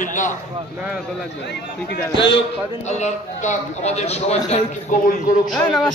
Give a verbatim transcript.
আল্লাহ আমাদের সবাইকে কবুল করুক।